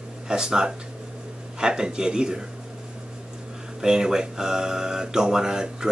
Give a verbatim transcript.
has not happened yet either. But anyway, uh, don't want to